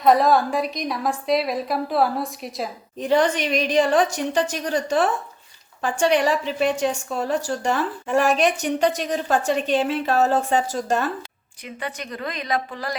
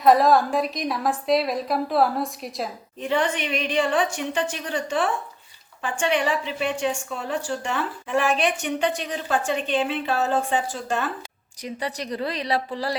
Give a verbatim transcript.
Hello అందరికీ నమస్తే, welcome to Anu's kitchen. ఈరోజు ఈ వీడియోలో చింత చిగురుతో పచ్చడి ఎలా ప్రిపేర్ చేసుకోవాలో చూద్దాం. అలాగే చింత చిగురు పచ్చడికి ఏమేమి కావాలో ఒకసారి చూద్దాం. చింత చిగురు ఇలా పుల్ల